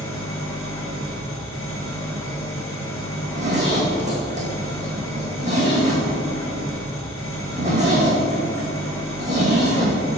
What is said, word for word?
(no speech)